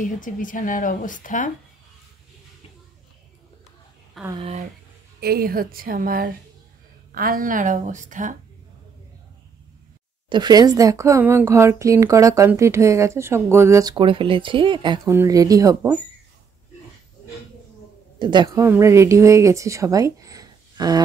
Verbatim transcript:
এই হচ্ছে বিছানার অবস্থা। আর এই হচ্ছে আমার আলনার অবস্থা। তো ফ্রেন্ডস দেখো আমার ঘর ক্লিন করা কমপ্লিট হয়ে গেছে, সব গোছগাছ করে ফেলেছি, এখন রেডি হব। তো দেখো আমরা রেডি হয়ে গেছি সবাই। আর